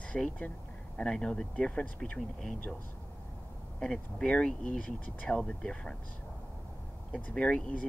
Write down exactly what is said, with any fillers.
Satan, and I know the difference between angels. And it's very easy to tell the difference. It's very easy